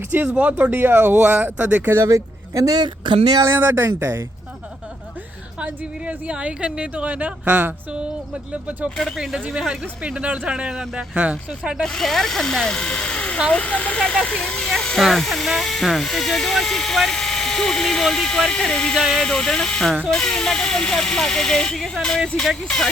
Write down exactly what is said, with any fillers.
एक चीज़ बहुत थोड़ी वो है तो देखा जाए कहते खन्ने वालियां दा टेंट है। हाँ जी ਵੀਰੇ ਅਸੀਂ ਆਏ ਖੰਨੇ ਤੋਂ ਹੈ ਨਾ। ਹਾਂ ਸੋ ਮਤਲਬ ਪਛੋਕੜ ਪਿੰਡ ਜਿਵੇਂ ਹਰ ਕੁਝ ਪਿੰਡ ਨਾਲ ਜਾਣਿਆ ਜਾਂਦਾ ਹੈ। ਸੋ ਸਾਡਾ ਸ਼ਹਿਰ ਖੰਨਾ ਹੈ ਜੀ, ਹਾਊਸ ਨੰਬਰ ਸਾਡਾ ਸੇਮ ਹੀ ਹੈ, ਸ਼ਹਿਰ ਖੰਨਾ। ਤੇ ਜਦੋਂ ਅਸੀਂ ਇੱਕ ਵਾਰ ਝੂਠ ਨਹੀਂ ਬੋਲਦੀ ਇੱਕ ਵਾਰ ਘਰੇ ਵੀ ਜਾਏ ਦੋ ਦਿਨ, ਸੋ ਅਸੀਂ ਇੰਨਾ ਕੁ ਕਨਸੈਪਟ ਲਾ ਕੇ ਗਏ ਸੀਗੇ, ਸਾਨੂੰ ਇਹ ਸੀਗਾ ਕਿ